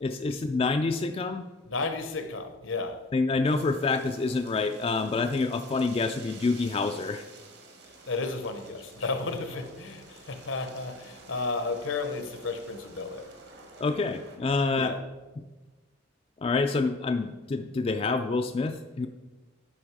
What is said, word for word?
It's it's a nineties sitcom? nineties sitcom, yeah. I, think, I know for a fact this isn't right, um, but I think a funny guess would be Doogie Howser. That is a funny guess. That would have been. uh, apparently it's the Fresh Prince of Bel-Air. Okay. Uh, yeah. All right, so I'm, I'm, did, did they have Will Smith?